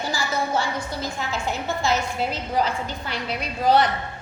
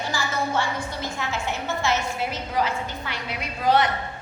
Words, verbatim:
Ito na itong kuan gusto min saka sa empathize, very broad, sa define, very broad.